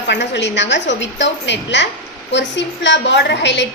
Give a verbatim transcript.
பண்ண சொல்லியிருந்தாங்க. So without நெட்டில் ஒரு சிம்பிளாக பார்டர் ஹைலைட்